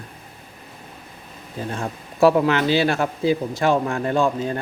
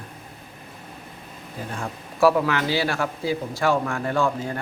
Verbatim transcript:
เนี่ยนะครับก็ประมาณนี้นะครับที่ผมเช่ามาในรอบนี้นะ